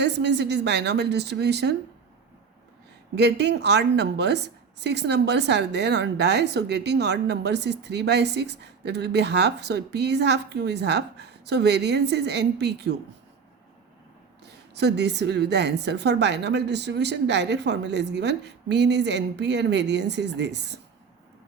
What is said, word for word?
this means it is binomial distribution. Getting odd numbers, six numbers are there on die, so getting odd numbers is three by six, that will be half. So P is half, Q is half. So variance is N P Q. So this will be the answer. For binomial distribution, direct formula is given. Mean is N P and variance is this.